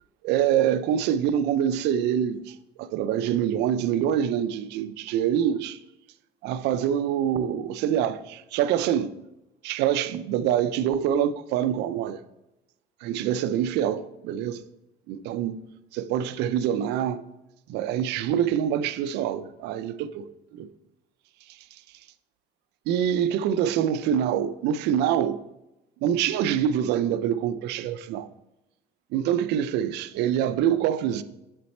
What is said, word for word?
é, conseguiram convencer ele, através de milhões e milhões, né, de, de, de dinheirinhos, a fazer o, o seriado. Só que assim, os caras da, da H B O foram, falaram como, olha, a gente vai ser bem fiel, beleza? Então, você pode supervisionar, a gente jura que não vai destruir sua obra. Aí ele topou. Entendeu? E o que aconteceu no final? No final, não tinha os livros ainda para chegar ao final. Então, o que, que ele fez? Ele abriu o cofrezinho